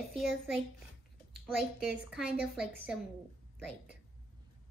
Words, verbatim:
It feels like like there's kind of like some like